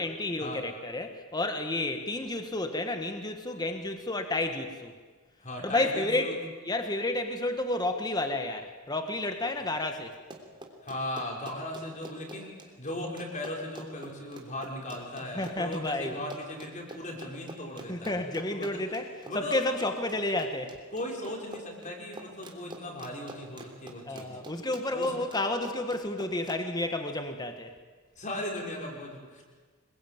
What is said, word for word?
Anti hero character है। और ये तीन जुत्सु होते हैं ना, निंजुत्सु, गेंजुत्सु और टाइजुत्सु। हाँ, और भाई फेवरेट यार फेवरेट एपिसोड तो वो रॉकली वाला है यार। रॉकली लड़ता है ना गारा से। हाँ गारा से जो, लेकिन जो वो अपने पैरों से जो बाहर निकालता है तो भाई बाहर नीचे गिर के पूरे जमीन तोड़ देता है जमीन तोड़ देता है, सबके सब शॉक में चले जाते हैं। कोई सोच नहीं सकता कि मतलब वो इतना भारी होती होती है वो चीज। उसके ऊपर वो वो कहावत उसके ऊपर सूट होती है, सारी दुनिया का बोझ हम उठाते हैं, सारी दुनिया का बोझ।